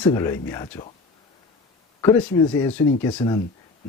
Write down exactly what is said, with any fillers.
을 의미하죠. 그러시면서 예수님께서는